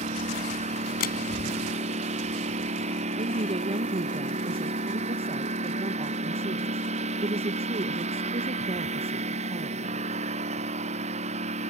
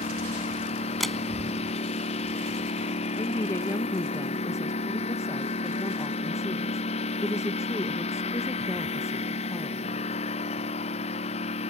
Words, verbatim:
Indeed, a young bluebell is a beautiful sight that one often sees. It is a tree of exquisite delicacy and color.